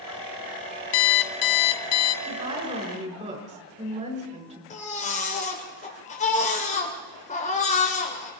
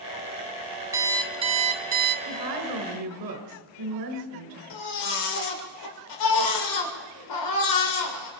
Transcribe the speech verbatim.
Surprisingly, it works in one sport too.